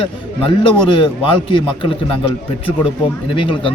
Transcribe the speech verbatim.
நல்ல ஒரு வாழ்க்கையை மக்களுக்கு நாங்கள் பெற்றுக் கொடுப்போம். எனவே எங்களுக்கு